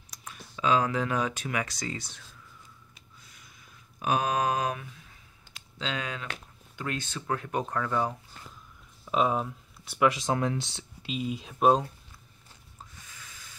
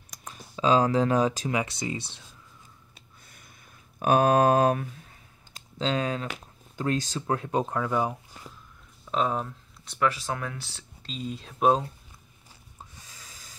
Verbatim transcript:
Uh, and then uh, two maxis. Um, then three Super Hippo Carnival. Um, special summons the Hippo.